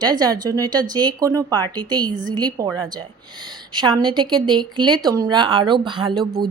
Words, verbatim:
গিফটটা, যার জন্য এটা যে কোনো পার্টিতে ইজিলি পরা যায়। সামনে থেকে দেখলে তোমরা আরও ভালো বুঝ